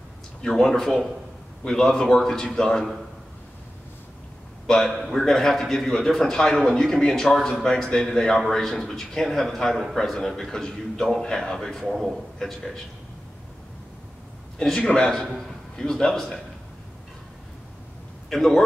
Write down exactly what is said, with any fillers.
You're wonderful. We love the work that you've done. But we're going to have to give you a different title, and you can be in charge of the bank's day-to-day operations, but you can't have the title of president because you don't have a formal education. And as you can imagine, he was devastated. In the world